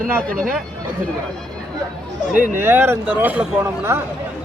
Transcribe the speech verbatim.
என்ன சொல்லுங்க. நேரம் இந்த ரோட்ல போனோம்னா